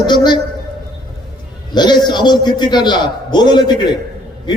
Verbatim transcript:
लगेच अमोल कीर्ती काढला, बोलवले तिकडे.